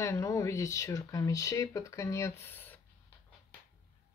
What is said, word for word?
Но увидеть четверка мечей под конец.